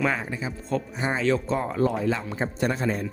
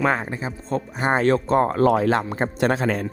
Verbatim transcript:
มากนะครับครบห้ายกก็ลอยลำครับชนะคะแนน